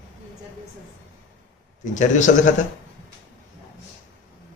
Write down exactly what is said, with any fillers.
तीन चार दिवसाचं खातं